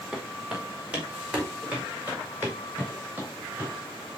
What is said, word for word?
(no speech)